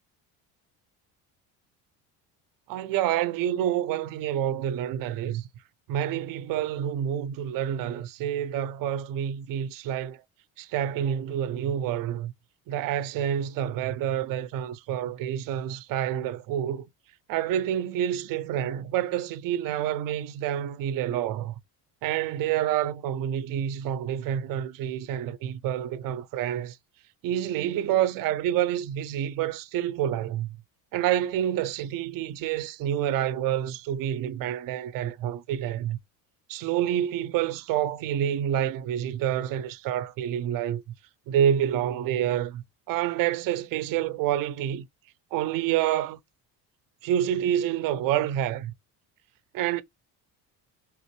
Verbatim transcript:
Uh, yeah, and you know one thing about the London is many people who move to London say the first week feels like stepping into a new world. The accents, the weather, the transportation style, the food, everything feels different, but the city never makes them feel alone. And there are communities from different countries, and the people become friends easily because everyone is busy but still polite. And I think the city teaches new arrivals to be independent and confident. Slowly, people stop feeling like visitors and start feeling like they belong there. And that's a special quality only a few cities in the world have. And